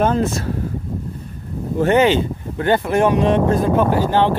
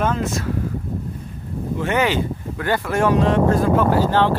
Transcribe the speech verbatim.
Stands. Well, hey, we're definitely on uh, prison property now.